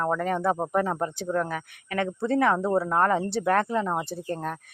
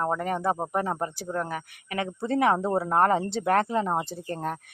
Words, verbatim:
உடனே வந்து அப்பப்போ நான் பறிச்சுக்கிறேங்க. எனக்கு புதினா வந்து ஒரு நாலு அஞ்சு பேக்கில் நான் வச்சுருக்கேங்க.